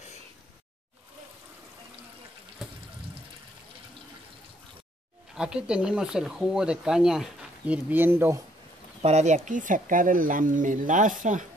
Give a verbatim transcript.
Aquí tenemos el jugo de caña hirviendo para de aquí sacar la melaza